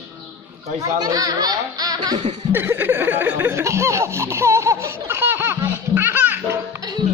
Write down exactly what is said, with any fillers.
कई साल हो गया